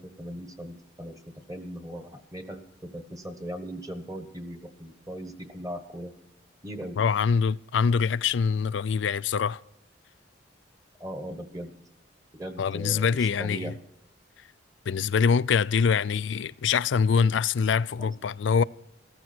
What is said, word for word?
ثمانين سم، فانا مش متخيل ان هو مية وتلاتين سم ويعمل الجمبات دي ويروح الفايز دي كلها على الكوره كتير قوي. هو عنده عنده رياكشن رهيب يعني بصراحة. اه اه ده بجد هو بجد بالنسبة آه، لي مش طبيعي. يعني بالنسبة لي ممكن اديله يعني مش احسن جون، احسن لاعب في اوروبا اللي هو